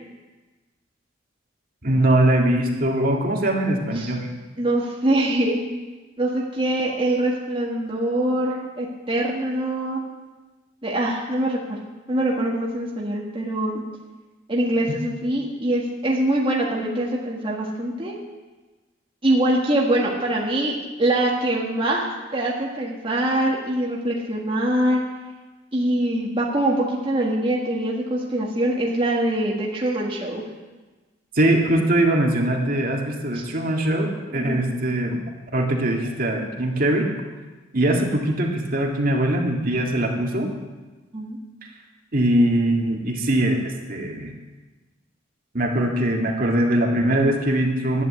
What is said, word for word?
No la he visto. ¿O cómo se llama en español? No sé, no sé qué, El Resplandor Eterno de, ah, no me recuerdo, no me recuerdo cómo es en español, pero en inglés es así y es, es muy buena también, te hace pensar bastante. Igual que, bueno, para mí, la que más te hace pensar y reflexionar y va como un poquito en la línea de teorías de conspiración es la de The Truman Show. Sí, justo iba a mencionarte, ¿has visto The Truman Show? Este, ahorita que dijiste a Jim Carrey. Y hace poquito que estaba aquí mi abuela, mi tía se la puso. Ujú. Y, y sí, este, me acuerdo que me acordé de la primera vez que vi Truman